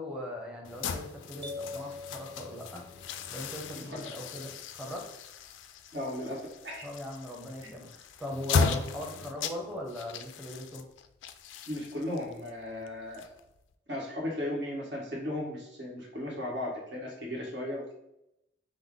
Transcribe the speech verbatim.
هو يعني لو انت لسه بتدرس او سمعت اتخرجت ولا لا؟ لو انت لسه بتدرس او كده اتخرجت؟ اه للاسف. طب يا عم ربنا يكرمك. طب هو خلاص اتخرجوا برضه ولا لسه بيدرسوا؟ مش كلهم. آه، انا صحابي تلاقيهم ايه مثلا سنهم مش مش كلهم شبه بعض، تلاقي ناس كبيره شويه